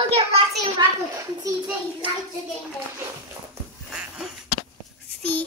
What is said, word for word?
I'll get Roxy and Rocco and see if they like the game. See?